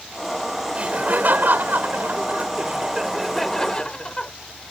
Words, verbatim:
(no speech)